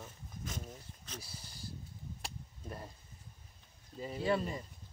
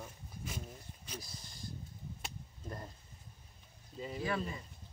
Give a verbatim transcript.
ini bis dah. Diam deh.